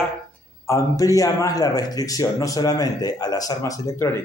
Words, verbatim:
amplía más la restricción, no solamente a las armas electrónicas,